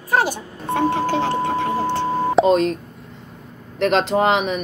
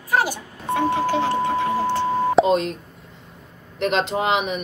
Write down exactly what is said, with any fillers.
살아계셔. 산타 클라리타 다이어트. 어, 이 내가 좋아하는